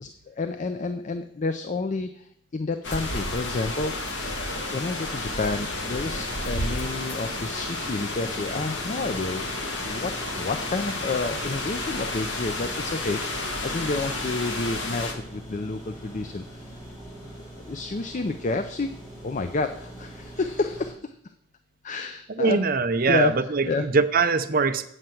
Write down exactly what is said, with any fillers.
and and and and there's only in that country. For example, when I go to Japan, there is a name of this sushi because I have no idea what what kind of uh, innovation that they create, but it's okay. I think they want to be melt it with the local tradition. The sushi in the K F C? Oh my god! I mean, uh, yeah, Yeah, but like yeah, Japan is more ex-